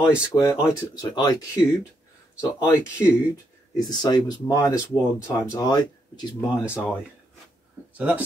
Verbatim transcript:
I squared, I, sorry, I cubed. So I cubed is the same as minus one times I, which is minus I. So that's